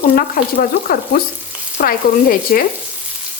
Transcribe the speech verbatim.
पुन्हा खालची बाजू खरपूस फ्राय करून घ्यायची आहे.